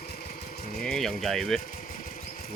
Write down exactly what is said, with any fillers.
นี่อย่างใหญ่เว้ย